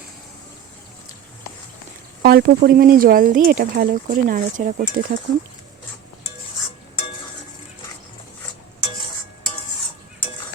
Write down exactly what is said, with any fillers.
অল্প পরিমাণে জল দিয়ে এটা ভালো করে নাড়াচাড়া করতে থাকুন।